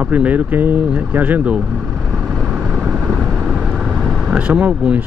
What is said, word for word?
Primeiro quem, quem agendou. Achamos alguns.